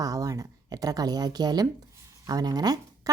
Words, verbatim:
പാവാണ്. എത്ര കളിയാക്കിയാലും അവനങ്ങനെ